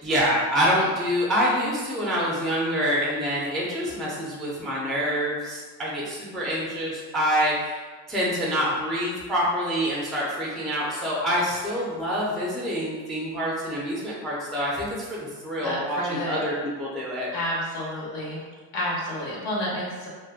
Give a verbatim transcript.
Yeah, I don't do I used to when I was younger, and then it just messes with my nerves. I get super anxious. I tend to not breathe properly and start freaking out. So I still love visiting theme parks and amusement parks, though. I think it's for the thrill of Uh, for watching the other people do it. Absolutely. Absolutely. Well, that makes